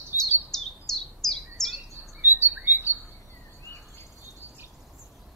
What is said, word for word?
(no speech)